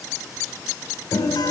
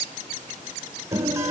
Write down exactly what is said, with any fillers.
(no speech)